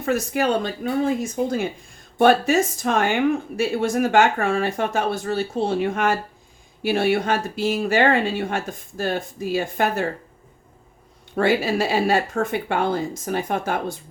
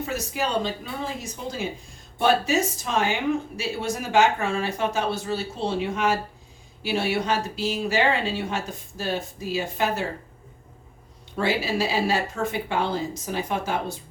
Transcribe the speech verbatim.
for the scale. I'm like, normally he's holding it. But this time, it was in the background, and I thought that was really cool. And you had, you know, you had the being there, and then you had the the the uh, feather, right? And the, and that perfect balance. And I thought that was